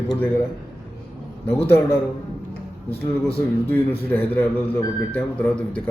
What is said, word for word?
ఇప్పుడు దగ్గర నవ్వుతూ ఉన్నారు. ముస్లింల కోసం ఉర్దూ యూనివర్సిటీ హైదరాబాద్లో ఒకటి పెట్టాము. తర్వాత